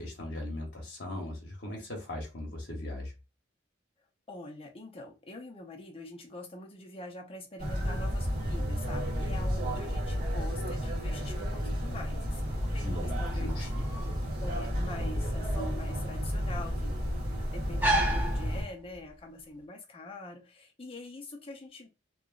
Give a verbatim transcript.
Questão de alimentação, ou seja, como é que você faz quando você viaja? Olha, então, eu e o meu marido, a gente gosta muito de viajar para experimentar novas comidas, sabe? E é onde a gente gosta de investir um pouquinho mais, assim, um restaurante eh, mais, assim, mais tradicional, que dependendo de onde é, né, acaba sendo mais caro. E é isso que a gente